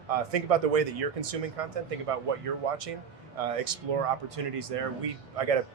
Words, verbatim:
Uh, think about the way that you're consuming content. Think about what you're watching. Uh, explore opportunities there. We, I got a